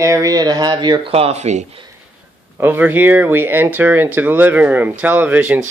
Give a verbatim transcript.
area to have your coffee. Over here we enter into the living room, television